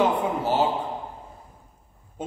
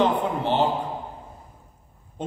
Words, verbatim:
daarvan maak